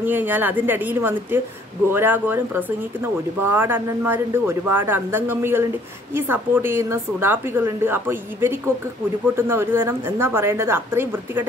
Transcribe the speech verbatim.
കഴിഞ്ഞാൽ അതിൻ്റെ അടിയിൽ വന്നിട്ട് ഘോരാഘോരം പ്രസംഗിക്കുന്ന ഒരുപാട് അണ്ണന്മാരുണ്ട്, ഒരുപാട് അന്തംഗമ്മികളുണ്ട്, ഈ സപ്പോർട്ട് ചെയ്യുന്ന സുഡാപ്പികളുണ്ട്. അപ്പോൾ ഇവർക്കൊക്കെ കുരുപൊട്ടുന്ന ഒരു തരം എന്നാ പറയേണ്ടത്, അത്രയും വൃത്തികെട്ട